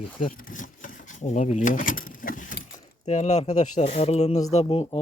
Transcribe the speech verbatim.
olabiliyor. Değerli arkadaşlar, aralığınızda bu